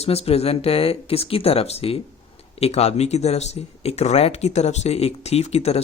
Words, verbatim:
Christmas present है किसकी तरफ से? एक आदमी की तरफ से, एक रैट की तरफ से, एक थीफ की तरफ